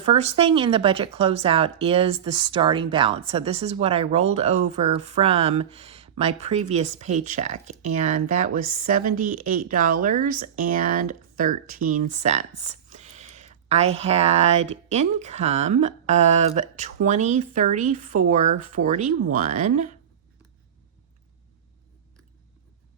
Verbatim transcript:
First thing in the budget closeout is the starting balance. So this is what I rolled over from my previous paycheck, and that was seventy-eight dollars and thirteen cents. I had income of twenty thirty-four forty-one.